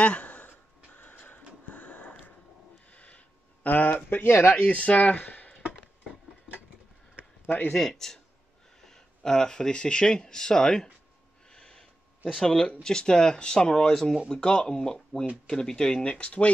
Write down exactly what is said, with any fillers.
Uh, but yeah, that is uh, that is it uh, for this issue. So let's have a look, just uh, summarise on what we got and what we're going to be doing next week.